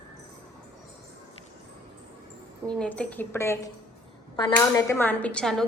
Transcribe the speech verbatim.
నేనైతే ఇప్పుడే పలావ్ని అయితే మానిపించాను.